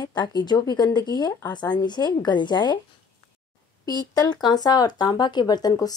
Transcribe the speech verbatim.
ताकि जो भी गंदगी है आसानी से गल जाए। पीतल, कांसा और तांबा के बर्तन को